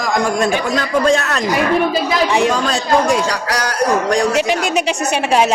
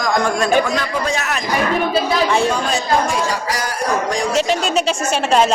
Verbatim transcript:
Maganda. Pag napabayaan, ayaw mamaya tubig. Depende din kasi siya nag-aalala.